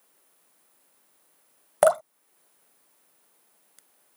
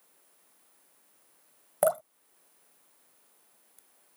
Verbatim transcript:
(no speech)